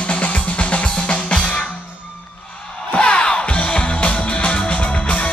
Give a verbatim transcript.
(no speech)